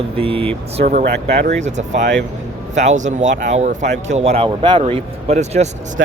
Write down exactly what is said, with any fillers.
the server rack batteries. It's a five thousand watt hour, five kilowatt hour battery, but it's just